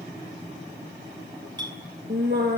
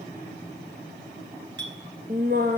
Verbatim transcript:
Ma